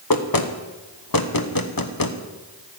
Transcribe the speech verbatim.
(no speech)